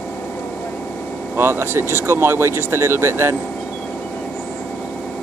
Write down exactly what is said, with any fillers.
Well, that's it. Just go my way just a little bit then.